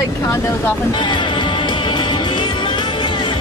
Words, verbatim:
Like condos off and